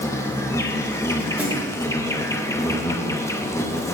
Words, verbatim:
(no speech)